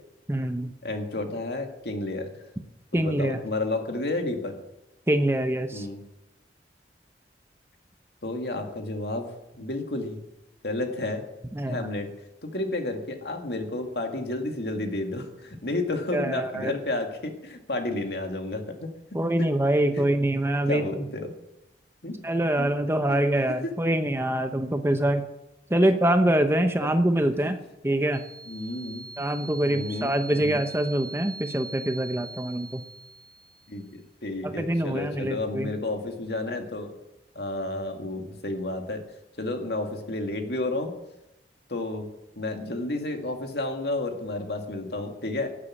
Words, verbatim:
हम्म। And चौथा है King Lear. King Lear हमारा लॉक कर दिया है डी पर। King Lear yes. तो ये आपका जवाब बिल्कुल ही गलत है हैमलेट। तो कृपया करके आप मेरे को पार्टी जल्दी से जल्दी दे दो, नहीं तो मैं आपके घर पे आके पार्टी लेने आ जाऊंगा। कोई नहीं भाई कोई नहीं, मैं अभी क्या बोलते हो? चलो यार मैं तो हार गया यार, कोई नहीं यार तुम तो पैसा। चलो एक काम करते हैं, शाम को मिलते हैं ठीक है, शाम को करीब सात बजे के आसपास मिलते हैं, फिर चलते हैं पिज्जा खिलाता हूँ मैं तुमको। ठीक है ठीक अब है, कितने हो गए चलो मिले चलो, अब कोई। मेरे को ऑफिस भी जाना है तो आ, वो सही बात है। चलो मैं ऑफिस के लिए लेट भी हो रहा हूँ, तो मैं जल्दी से ऑफिस से आऊंगा और तुम्हारे पास मिलता हूँ, ठीक है?